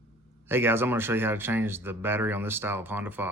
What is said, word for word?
Hey guys, I'm going to show you how to change the battery on this style of Honda Fox.